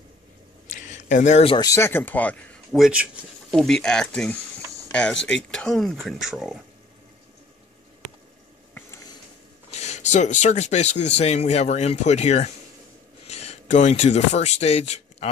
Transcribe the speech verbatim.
And there's our second pot, which will be acting as a tone control. So the circuit's basically the same. We have our input here going to the first stage,